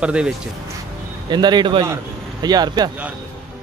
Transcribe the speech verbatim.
पर दे विच इनदा रेट भाजी हज़ार रुपया।